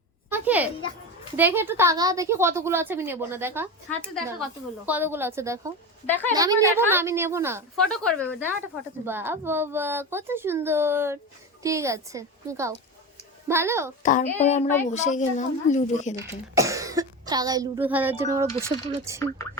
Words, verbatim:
দেখে একটু তাকা, দেখি কতগুলো আছে। আমি নেবো না, দেখা হাতে দেখা কতগুলো কতগুলো আছে দেখা দেখা আমি নেবো না, আমি নেবো না। ফটো করবে একটা ফটো। বাবা কত সুন্দর। ঠিক আছে খাও, ভালো। তারপরে আমরা বসে গেলাম লুডো খেলতে। টাকায় লুডো খেলার জন্য আমরা বসে পড়েছি।